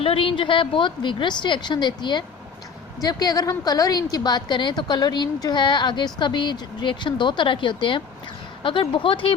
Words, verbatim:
Chlorine जो है बहुत विग्रस रिएक्शन देती है, जबकि अगर हम क्लोरीन की बात करें तो क्लोरीन जो है आगे इसका भी रिएक्शन दो तरह के होते हैं। अगर बहुत ही